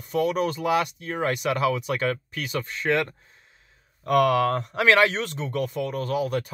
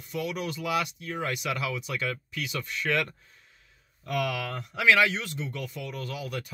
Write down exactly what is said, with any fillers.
Photos last year. I said how it's like a piece of shit. Uh, I mean, I use Google Photos all the